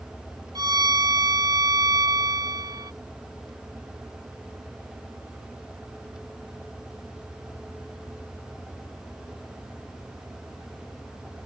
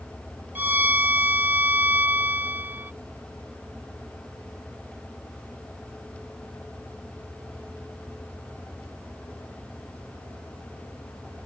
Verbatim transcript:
(no speech)